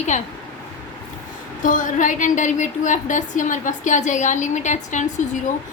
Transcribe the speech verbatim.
ठीक है। तो right hand derivative F dash C हमारे पास क्या आ जाएगा, limit H tends to zero,